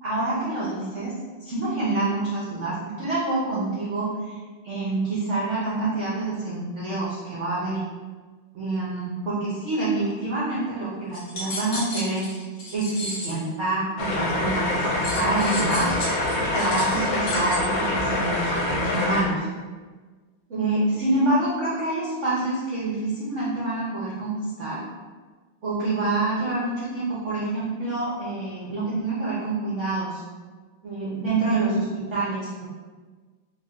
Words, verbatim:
Ahora que lo dices, sí me generan muchas dudas. Estoy de acuerdo contigo en quizá la gran cantidad de desempleos que va a haber, em, porque sí, definitivamente lo que las I As van a hacer es eficientar, eh, cada vez más trabajos precarios, eh, humanos. Eh, sin embargo, creo que hay espacios que difícilmente van a poder conquistar o que va a llevar mucho tiempo. Por ejemplo, eh, lo que tiene que ver con cuidados, eh, dentro de los hospitales.